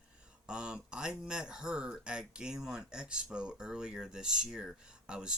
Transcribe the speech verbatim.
Um, I met her at Game On Expo earlier this year. I was